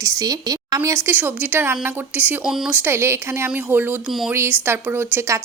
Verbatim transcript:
করতেছি। আমি আজকে সবজিটা রান্না করতেছি অন্য স্টাইলে। এখানে আমি হলুদ, মরিচ, তারপর হচ্ছে কাঁচা